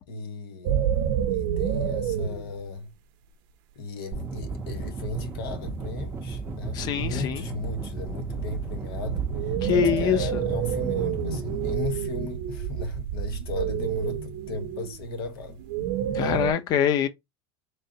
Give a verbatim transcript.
E, e tem essa. E ele, ele foi indicado a prêmios, né? Sim, sim. Muitos, muitos, é muito bem premiado. Que Tanto que isso? é, é um filme único, assim, nenhum filme na, na história demorou tanto tempo para ser gravado. Caraca, é.